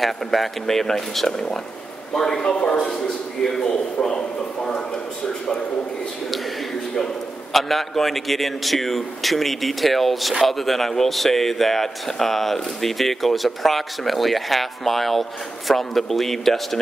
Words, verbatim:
happened back in May of nineteen seventy-one. Marty, how far is this vehicle from the farm that was searched by the cold case unit a few years ago? I'm not going to get into too many details other than I will say that uh, the vehicle is approximately a half mile from the believed destination.